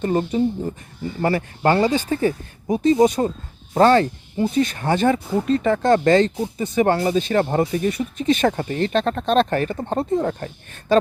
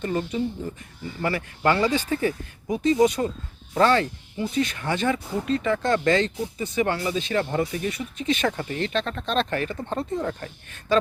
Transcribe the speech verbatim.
লোকজন মানে বাংলাদেশ থেকে প্রতি বছর প্রায় পঁচিশ হাজার কোটি টাকা ব্যয় করতেছে বাংলাদেশিরা ভারতে গিয়ে শুধু চিকিৎসা খাতে। এই টাকাটা কারা খায়? এটা তো ভারতীয়রা খায়। তারা